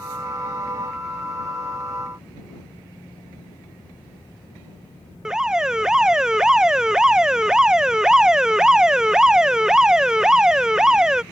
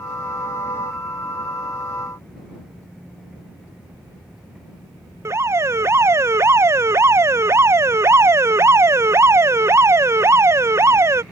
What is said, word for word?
(no speech)